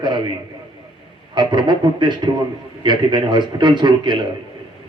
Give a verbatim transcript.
करावी हा प्रमुख उद्देश ठेवून या ठिकाणी हॉस्पिटल सुरू केलं